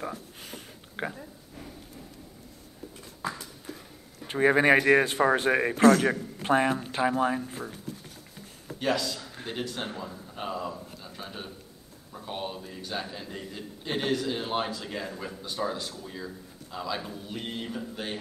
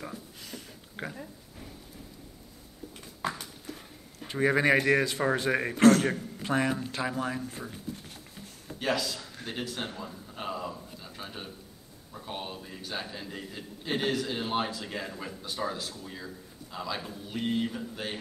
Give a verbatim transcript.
done. Okay. Do we have any idea as far as a, a project plan timeline for? Yes, they did send one. Um, I'm trying to recall the exact end date. It, it is in line again with the start of the school year. Um, I believe they